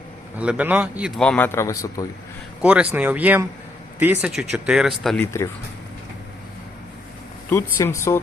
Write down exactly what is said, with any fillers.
глибина і два метри висотою. Корисний об'єм тисяча чотириста літрів. Тут сімсот,